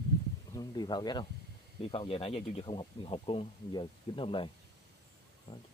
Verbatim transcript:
Đi phao ghét không? Đi phao về nãy giờ chưa chưa không học học luôn, giờ kính hôm này.